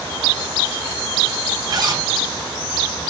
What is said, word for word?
(no speech)